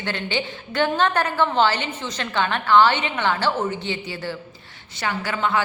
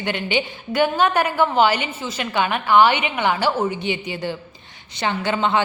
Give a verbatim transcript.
ഇവരുടെ ഗംഗാ തരംഗം violin fusion കാണാൻ ആയിരങ്ങളാണ് ഒഴുകിയെത്തിയത്. ശങ്കർ മഹാ